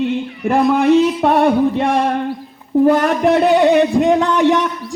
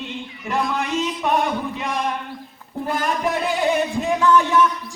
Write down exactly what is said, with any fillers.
रमाई पाहू द्या वादळे झेलाया